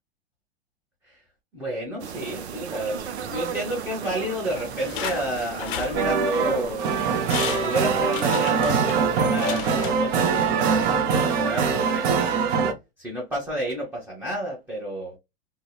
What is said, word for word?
Bueno, sí, sí, o sea, yo entiendo que es válido de repente a andar mirando si no pasa de ahí no pasa nada, pero